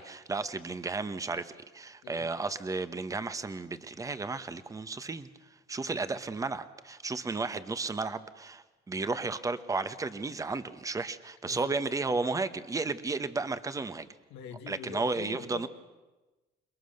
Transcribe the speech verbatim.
لا اصل بلينجهام مش عارف ايه، آه اصل بلينجهام احسن من بدري. لا يا جماعه خليكم منصفين، شوف الاداء في الملعب، شوف من واحد نص ملعب بيروح يخترق. او على فكره دي ميزه عنده مش وحش، بس هو بيعمل ايه؟ هو مهاجم، يقلب يقلب بقى مركزه المهاجم، لكن هو يفضل